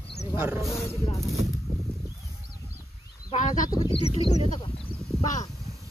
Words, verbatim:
बाळा जातो का ती चिटली घेऊन येतो का बा